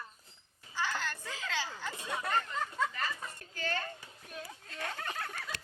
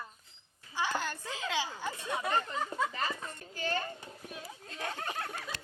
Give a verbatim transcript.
Ah, super. Ascolta. Che? Che?